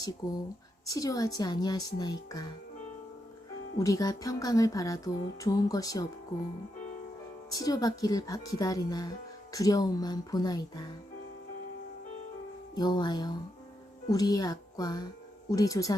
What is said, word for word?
치고 치료하지 아니하시나이까. 우리가 평강을 바라도 좋은 것이 없고 치료받기를 기다리나 두려움만 보나이다. 여호와여, 우리의 악과 우리 조상